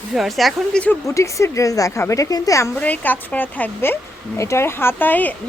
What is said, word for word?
Viewers এখন কিছু বুটিক্সের ড্রেস দেখাবো। এটা কিন্তু এমব্রয়ডারি কাজ করা থাকবে, এটার হাতায়